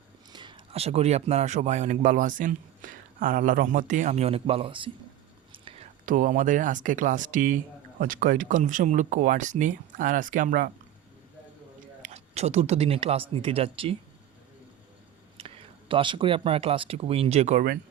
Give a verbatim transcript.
আশা করি আপনারা সবাই অনেক ভালো আছেন আর আল্লাহর রহমতে আমি অনেক ভালো আছি। তো আমাদের আজকে ক্লাসটি হচ্ছে কয়েকটি কনফিউশনমূলক ওয়ার্ডস নিয়ে, আর আজকে আমরা চতুর্থ দিনে ক্লাস নিতে যাচ্ছি। তো আশা করি আপনারা ক্লাসটি খুব এনজয় করবেন।